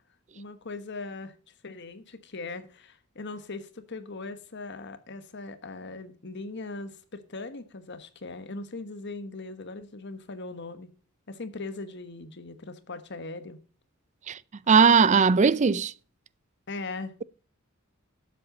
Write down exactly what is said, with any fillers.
uma coisa diferente que é, eu não sei se tu pegou essa, essa ah, linhas britânicas, acho que é, eu não sei dizer em inglês, agora já me falhou o nome. Essa empresa de, de transporte aéreo. Ah, a British? É,